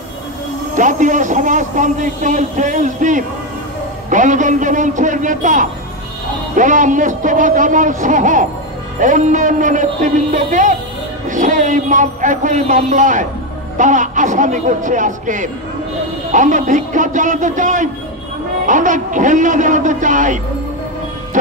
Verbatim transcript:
জাতীয় সমাজতান্ত্রিক দল জেএসডি গণতন্ত্র মঞ্চের নেতা জনাব মোস্তফা কামাল সহ অন্যান্য নেতৃবৃন্দকে সেই একই মামলায় তারা আসামি করছে। আজকে আমরা ধিক্কার জানাতে চাই, আমরা ঘেন্না জানাতে চাই।